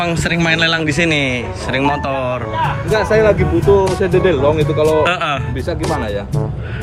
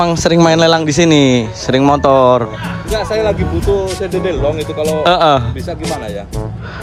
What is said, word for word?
Emang sering main lelang di sini, sering motor. Enggak, saya lagi butuh C D Delong itu kalau uh -uh. bisa gimana ya?